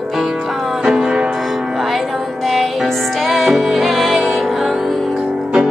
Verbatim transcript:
be gone. Why don't they stay?